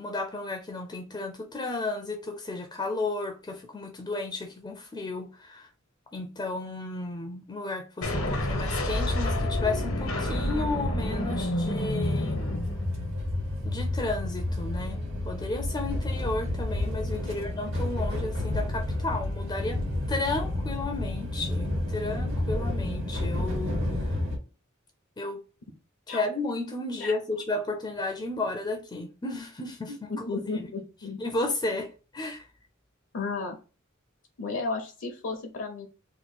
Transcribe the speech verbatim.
mudar para um lugar que não tem tanto trânsito, que seja calor, porque eu fico muito doente aqui com frio. Então, um lugar que fosse um pouquinho mais quente, mas que tivesse um pouquinho menos de, de trânsito, né? Poderia ser o interior também, mas o interior não tão longe assim da capital. Mudaria tranquilamente, tranquilamente. Eu, eu quero muito um dia, se eu tiver a oportunidade, de ir embora daqui. Inclusive. E você? Ah, mulher, eu acho que se fosse pra mim